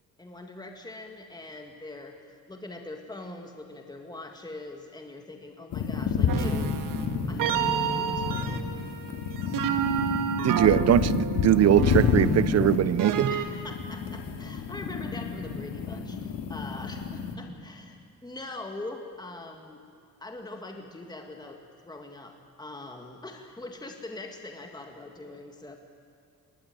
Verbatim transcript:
in one direction and they're looking at their phones, looking at their watches, and you're thinking, oh my gosh, like, I did you, don't you do the old trick where you picture everybody naked? I remember that from the Brady Bunch. Uh, no, um, I don't know if I could do that without throwing up, um, which was the next thing I thought about doing, so.